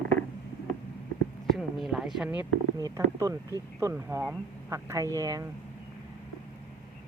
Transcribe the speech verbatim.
ซึ่งมีหลายชนิดมีทั้งต้นพริกต้นหอมผักไคแยง